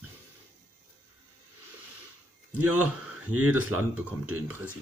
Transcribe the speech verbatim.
Ja, jedes Land bekommt den Präsidenten.